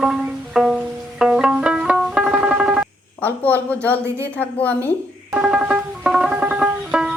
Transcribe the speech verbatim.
অল্প অল্প জল দিতেই থাকবো আমি।